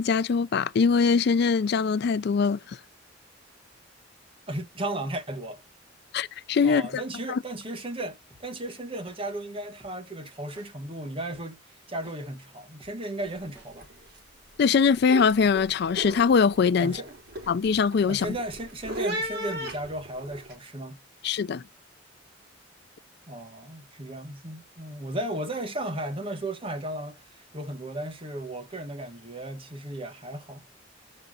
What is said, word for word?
加州吧，因为深圳蟑螂太多了。蟑螂太多深圳啊。但其实但其实深圳，但其实深圳和加州应该它这个潮湿程度，你刚才说加州也很潮，深圳应该也很潮吧？对，深圳非常非常的潮湿，它会有回南天，啊深墙壁上会有啊小。深圳深深圳深圳比加州还要再潮湿吗？是的。哦，是这样子。嗯，我在我在上海，他们说上海蟑螂有很多，但是我个人的感觉其实也还好。